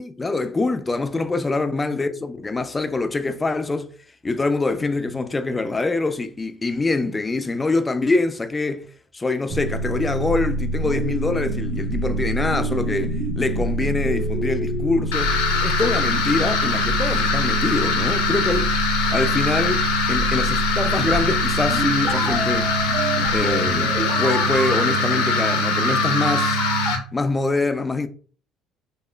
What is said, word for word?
Sí, claro, de culto. Además, tú no puedes hablar mal de eso porque además sale con los cheques falsos y todo el mundo defiende que son cheques verdaderos y, y, y mienten y dicen, no, yo también saqué, soy, no sé, categoría Gold y tengo diez mil dólares y, el y el tipo no tiene nada, solo que le conviene difundir el discurso. Es toda una mentira en la que todos están metidos, ¿no? Creo que al, al final, en, en las estafas grandes, quizás sí mucha gente eh, puede, puede honestamente caer, ¿no? Pero en estas más, más modernas, más